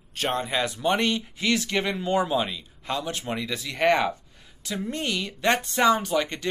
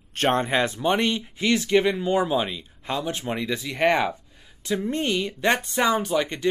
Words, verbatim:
John has money. He's given more money. How much money does he have? To me, that sounds like a